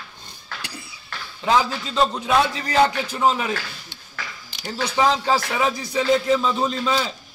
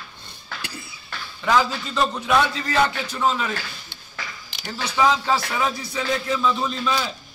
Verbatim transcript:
राजनीति तो गुजराल जी भी आके चुनाव लड़े। हिंदुस्तान का सरहद जी से लेके मधुली में